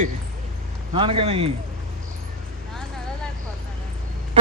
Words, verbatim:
నాన్నకే